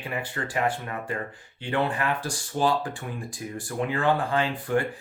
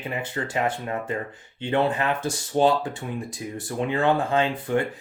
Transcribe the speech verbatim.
an extra attachment out there. You don't have to swap between the two. So when you're on the hind foot,